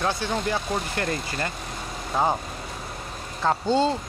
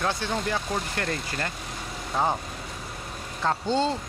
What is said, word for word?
Agora vocês vão ver a cor diferente, né? Tá, ó. Capu